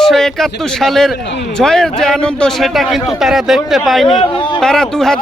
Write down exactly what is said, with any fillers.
উনিশশো একাত্তর সালের জয়ের যে আনন্দ সেটা কিন্তু তারা দেখতে পায়নি। তারা দু